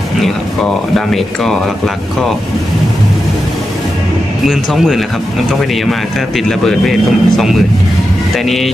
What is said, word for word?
นี่ครับก็ดาเมจก็หลักๆก็หมื่นสองหมื่นแหละครับมันก็ไม่ได้เยอะมากถ้าติดระเบิดเวทก็สองหมื่นแต่นี้